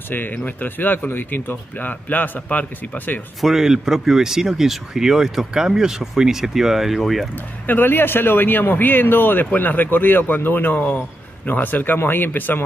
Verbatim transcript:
en nuestra ciudad con los distintos plazas, parques y paseos. ¿Fue el propio vecino quien sugirió estos cambios o fue iniciativa del gobierno? En realidad ya lo veníamos viendo, después en las recorridas cuando uno nos acercamos ahí empezamos